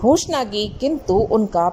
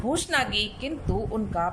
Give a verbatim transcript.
होश ना गई, किंतु उनका